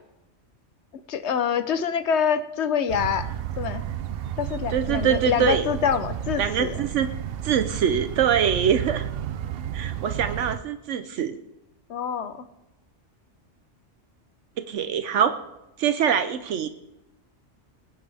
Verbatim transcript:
就呃，就是那个智慧牙是吗？这是两对对对对两个两个字对，叫什么？智两个齿。字是智齿，对，我想到的是智齿。哦，OK，好，接下来一题，